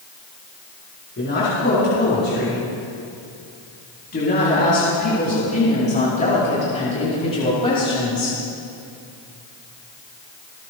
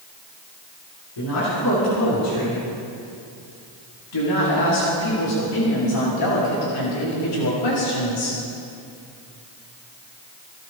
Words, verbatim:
Do not quote poetry. Do not ask people's opinions on delicate and individual questions.